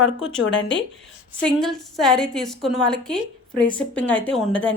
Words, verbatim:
వరకు చూడండి. సింగిల్ శారీ తీసుకున్న వాళ్ళకి ఫ్రీ షిప్పింగ్ అయితే ఉండదండి.